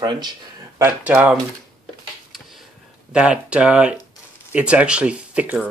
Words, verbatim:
French, but um, that uh, it's actually thicker.